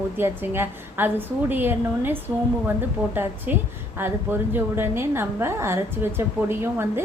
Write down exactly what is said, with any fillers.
ஊற்றியாச்சுங்க. அது சூடு ஏறினோடனே சோம்பு வந்து போட்டாச்சு. அது பொரிஞ்ச உடனே நம்ம அரைச்சி வச்ச பொடியும் வந்து